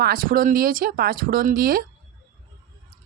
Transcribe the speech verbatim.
পাঁচ ফোড়ন দিয়েছে, পাঁচ ফোড়ন দিয়ে